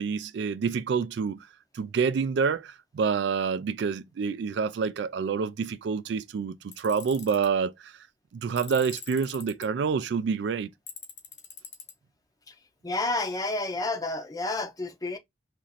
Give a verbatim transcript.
is uh, difficult to to get in there, but because it, it have like a, a lot of difficulties to to travel, but to have that experience of the carnival should be great. Yeah, yeah, yeah, yeah. The, yeah, to experience.